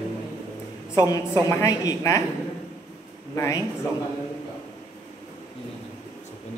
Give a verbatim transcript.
ส่งส่งมาให้อีกนะไหนส่ง